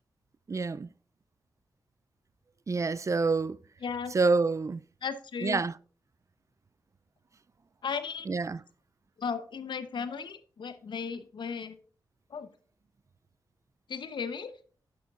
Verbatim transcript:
Yeah. Yeah. So, Yes, so that's true. yeah. I Yeah. well, in my family, when they when oh, did you hear me?